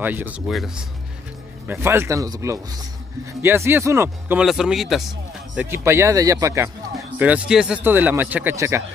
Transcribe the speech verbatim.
Rayos güeros. Me faltan los globos. Y así es uno, como las hormiguitas. De aquí para allá, de allá para acá. Pero así es esto de la machaca chaca.